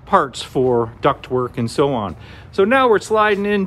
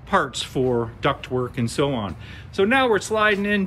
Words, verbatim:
parts for ductwork and so on. So now we're sliding in